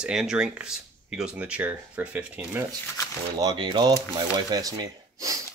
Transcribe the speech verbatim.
and drinks. He goes in the chair for fifteen minutes. We're logging it all. My wife asked me